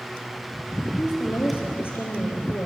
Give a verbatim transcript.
These delays are extended here.